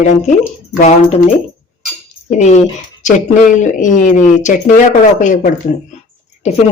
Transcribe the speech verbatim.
చేయడానికి బాగుంటుంది. ఇది చట్నీ ఇది చట్నీగా కూడా ఉపయోగపడుతుంది. టిఫిన్